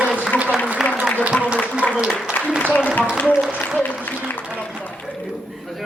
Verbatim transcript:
지속되는 희망정 대표론의 출범을 힘찬 박수로 축하해 주시기 바랍니다.